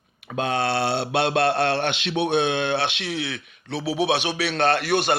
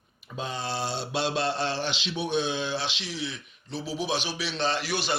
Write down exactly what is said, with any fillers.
ba ba ba archi bo archi lobobo bazo benga yoza